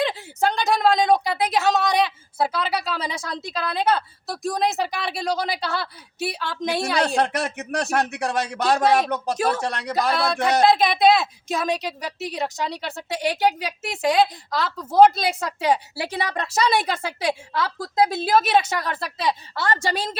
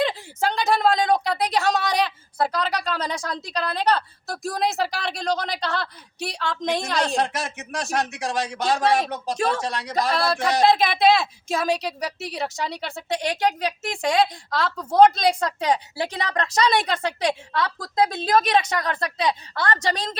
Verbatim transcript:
फिर संगठन वाले लोग कहते हैं कि हम आ रहे हैं। सरकार का काम है ना शांति कराने का, तो क्यों नहीं सरकार के लोगों ने कहा कि आप नहीं आइए। सरकार कितना शांति करवाएगी, बार बार आप लोग पत्थर चलाएंगे। खट्टर कहते हैं कि हम एक एक व्यक्ति की रक्षा नहीं कर सकते। एक एक व्यक्ति से आप वोट ले सकते हैं, लेकिन आप रक्षा नहीं कर सकते। आप कुत्ते बिल्लियों की रक्षा कर सकते हैं, आप जमीन